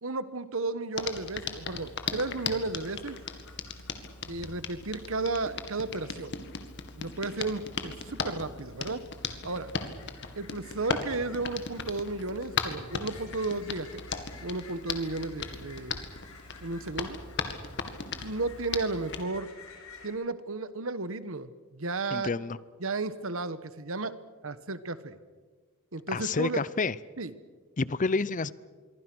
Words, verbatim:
uno punto dos millones de veces, perdón, tres millones de veces y repetir cada, cada operación. Lo puede hacer súper rápido, ¿verdad? Ahora, el procesador que es de uno punto dos millones, perdón, uno punto dos, dígate, uno punto dos millones de, de, en un segundo, no tiene a lo mejor, tiene una, una, un algoritmo ya, ya instalado que se llama hacer café. Entonces, ¿hacer café? Sí. ¿Y por qué le dicen hacer?